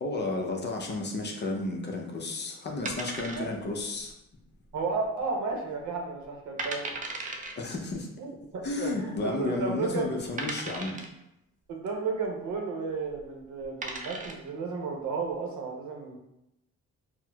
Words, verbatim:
هو غلطان عشان ما سمعش كلام كارين كروس. حد ما سمعش كلام كارين كروس؟ هو اه ماشي، ما في حد مش عارف ده عم يعني الناس ما بيفهموش يا عم. قدام لوكان بول بالمركز لازم يرضاه له اصلا، لازم